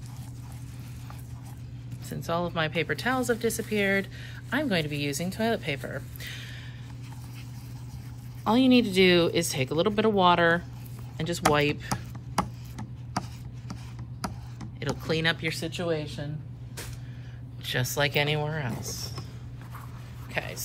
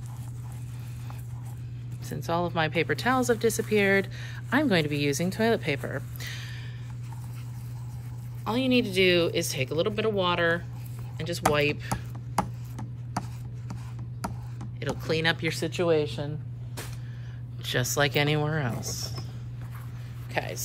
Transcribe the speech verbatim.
Since all of my paper towels have disappeared, I'm going to be using toilet paper. All you need to do is take a little bit of water and just wipe. It'll clean up your situation just like anywhere else. Okay.